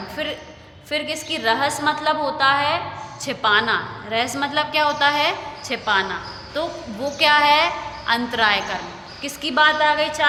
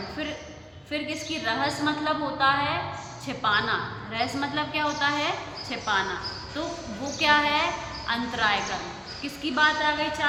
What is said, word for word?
फिर फिर किसकी रहस्य मतलब होता है छिपाना। रहस्य मतलब क्या होता है छिपाना। तो वो क्या है अंतराय कर्म। किसकी बात आ गई।